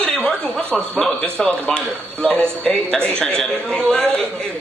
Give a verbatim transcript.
They working with us, bro. No, this fell out the binder. And it's eight. That's eight, the transgender. Eight, eight, eight, eight, eight.